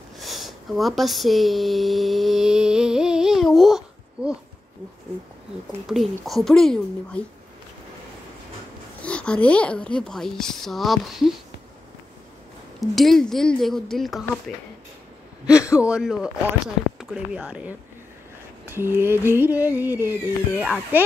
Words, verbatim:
On va passer... Oh oh खोपड़ी नहीं खोपड़ी नहीं उड़ने भाई। अरे अरे भाई साहब, दिल दिल देखो, दिल कहाँ पे है। और लो और सारे टुकड़े भी आ रहे हैं धीरे धीरे धीरे धीरे आते